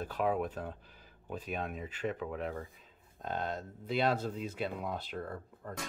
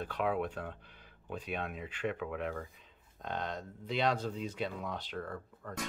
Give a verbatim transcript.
the car with a, with you on your trip or whatever, uh, the odds of these getting lost are, are, are